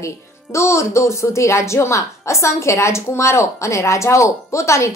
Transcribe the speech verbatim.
દૂર દૂર સુધી રાજ્યોમાં અસંખ્ય રાજકુમારો અને રાજાઓ પોતાની